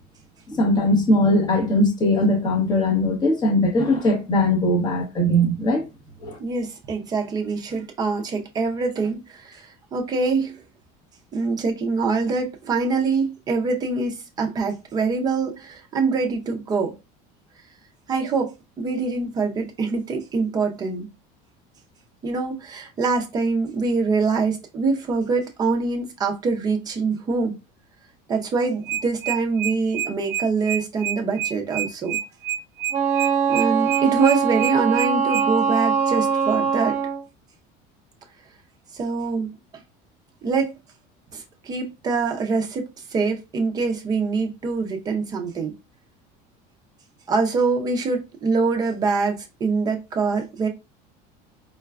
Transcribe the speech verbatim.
Sometimes small items stay on the counter unnoticed and better to check than go back again, right? Yes, exactly. We should uh, check everything. Okay, mm, checking all that. Finally, everything is uh, packed very well and ready to go. I hope we didn't forget anything important. You know, last time we realized we forgot onions after reaching home. That's why this time we make a list and the budget also. And it was very annoying to go back just for that. So let's keep the receipt safe in case we need to return something. Also, we should load our bags in the car with